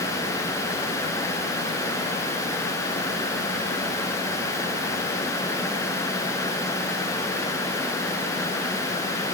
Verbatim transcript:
(no speech)